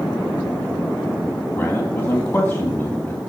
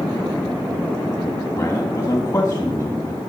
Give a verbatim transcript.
Grant was unquestionably